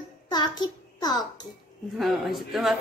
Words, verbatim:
toque, toque. Não, a gente tem uma